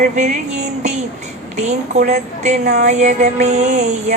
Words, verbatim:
வாழ்வில் ஏந்தி தீன் குலத்து நாயகமே